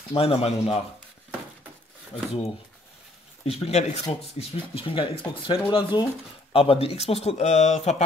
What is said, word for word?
Meiner Meinung nach. Also, ich bin kein Xbox, ich bin, ich bin kein Xbox-Fan oder so, aber die Xbox-Verpackung